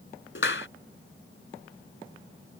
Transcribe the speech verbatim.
(no speech)